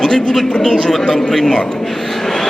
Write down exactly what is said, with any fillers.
Вони будуть продовжувати там приймати.